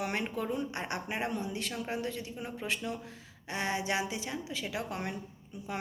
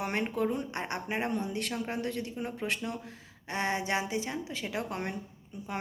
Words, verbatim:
Comment করুন। আর আপনারা মন্দির সংক্রান্ত যদি কোনো প্রশ্ন জানতে চান তো সেটাও কমেন্ট